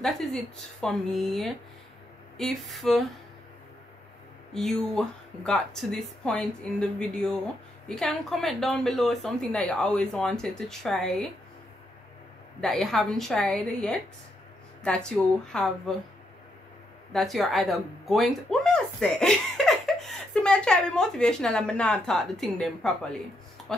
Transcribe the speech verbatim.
that is it for me. If uh, you got to this point in the video, you can comment down below something that you always wanted to try, that you haven't tried yet, that you have uh, that you're either going to, what may I say? See, me I try to be motivational and me not talk the thing them properly.